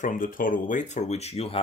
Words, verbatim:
from the total weight for which you have